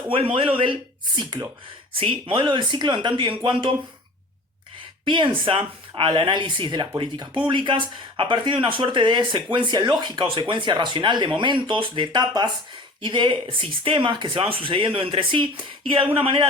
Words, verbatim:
o el modelo del ciclo, ¿sí? Modelo del ciclo en tanto y en cuanto piensa al análisis de las políticas públicas a partir de una suerte de secuencia lógica o secuencia racional de momentos, de etapas y de sistemas que se van sucediendo entre sí y que de alguna manera